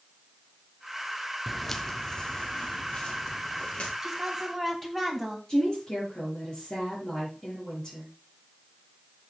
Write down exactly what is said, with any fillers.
She's gone somewhere after Randall. Jimmy Scarecrow led a sad life in the winter.